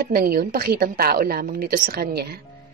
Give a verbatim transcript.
At nang yun, pakitang tao lamang nito sa kanya